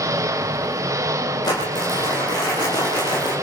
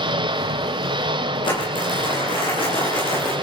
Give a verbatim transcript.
(no speech)